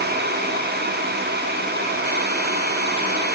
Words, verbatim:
(no speech)